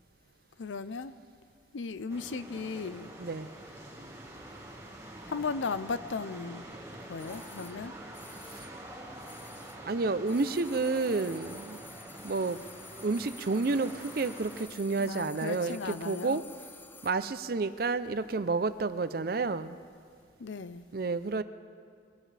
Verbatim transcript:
그러면 이 음식이 네. 한 번도 안 봤던 거예요? 그러면? 아니요. 음식은 뭐 음식 종류는 크게 그렇게 중요하지 아, 않아요. 이렇게 않아요? 보고 맛있으니까 이렇게 먹었던 거잖아요. 네. 네. 그러